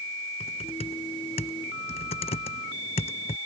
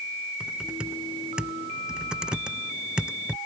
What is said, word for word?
(no speech)